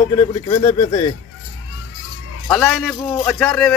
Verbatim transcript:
किने कुछ खवेंदे पैसे अल्लाह इने को अचार रे